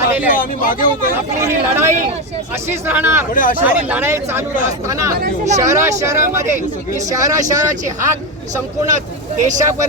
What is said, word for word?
आम्ही मागे होतो. आपली ही लढाई अशीच राहणार आणि लढाई चालू असताना शहरा शहरामध्ये ही शहरा शहराची हाक संपूर्ण देशापर्यंत